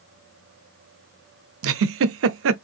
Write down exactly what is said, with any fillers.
(no speech)